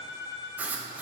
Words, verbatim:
(no speech)